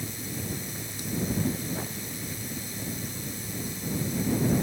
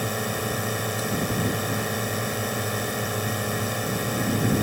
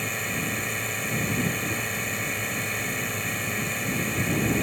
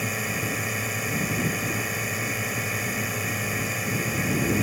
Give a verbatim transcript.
(no speech)